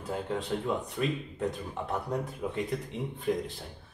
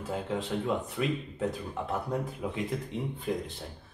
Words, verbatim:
I can show you a three bedroom apartment located in Friedrichshain.